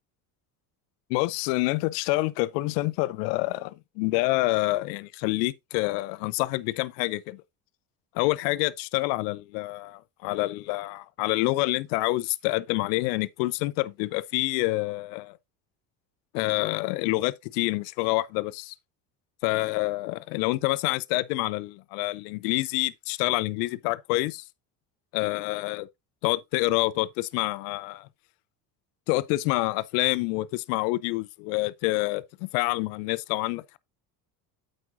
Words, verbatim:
بص، ان انت تشتغل ككول سنتر آه، ده يعني خليك، آه، هنصحك بكام حاجه كده. اول حاجه تشتغل على ال على ال على اللغه اللي انت عاوز تقدم عليها. يعني الكول سنتر بيبقى فيه آه، آه، لغات كتير، مش لغه واحده بس. فلو انت مثلا عايز تقدم على ال على الانجليزي، تشتغل على الانجليزي بتاعك كويس. آه، تقعد تقرا وتقعد تسمع، آه، تقعد تسمع افلام وتسمع اوديوز وتتفاعل مع الناس لو عندك